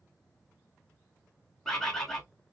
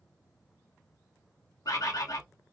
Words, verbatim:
(no speech)